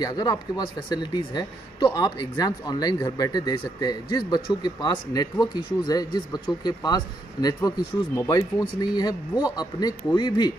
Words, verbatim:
अगर आपके पास फैसिलिटीज़ है तो आप एग्ज़ाम्स ऑनलाइन घर बैठे दे सकते हैं। जिस बच्चों के पास नेटवर्क इश्यूज़ है, जिस बच्चों के पास नेटवर्क इश्यूज़ मोबाइल फ़ोन्स नहीं है, वो अपने कोई भी